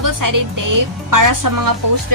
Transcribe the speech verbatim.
Sa rin day para sa mga poster